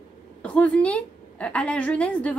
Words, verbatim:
revenez à la jeunesse de